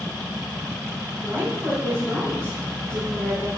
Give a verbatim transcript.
Right? So it is not.